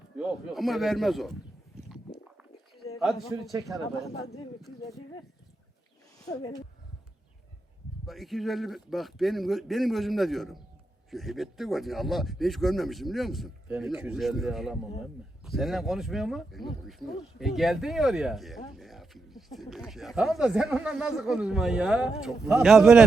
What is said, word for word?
Yok yok. Ama vermez o. Hadi şunu çek arabaya. Bak iki yüz elli bak benim benim gözümde diyorum. Şu heybette gördün Allah ben hiç görmemiştim biliyor musun? Ben iki yüz elli alamam emmi. Seninle konuşmuyor mu? Benimle konuşmuyor. E geldin ya oraya. Geldim ne yapayım işte böyle şey yapayım. Tamam da sen onunla nasıl konuşman ya? Çok ya böyle